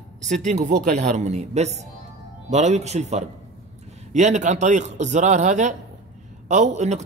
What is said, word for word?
سيتنج فوكال هارموني. بس براويك شو الفرق، يا يعني انك عن طريق الزرار هذا او انك